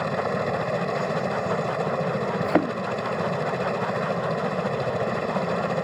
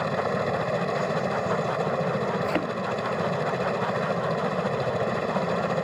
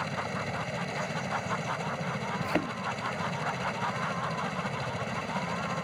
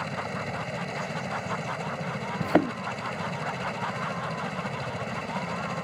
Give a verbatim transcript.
(no speech)